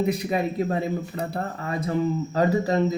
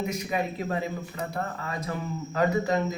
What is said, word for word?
दृष्टिकारी के बारे में पढ़ा था। आज हम अर्ध तरंग